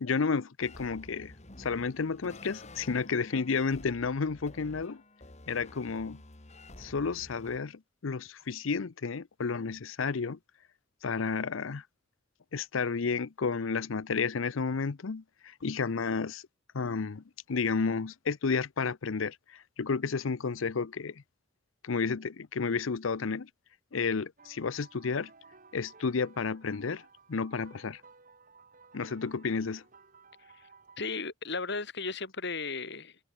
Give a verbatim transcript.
yo no me enfoqué como que solamente en matemáticas, sino que definitivamente no me enfoqué en nada. Era como solo saber lo suficiente o lo necesario para estar bien con las materias en ese momento y jamás, um, digamos, estudiar para aprender. Yo creo que ese es un consejo que, que, me hubiese te, que me hubiese gustado tener. El, si vas a estudiar, estudia para aprender, no para pasar. No sé, ¿tú qué opinas de eso? Sí, la verdad es que yo siempre